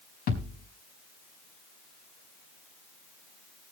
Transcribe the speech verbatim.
(no speech)